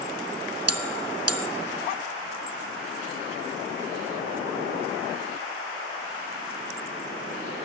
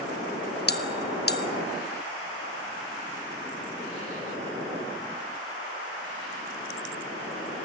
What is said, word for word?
(no speech)